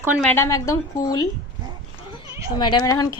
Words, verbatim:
এখন ম্যাডাম একদম কুল, তো ম্যাডামের এখন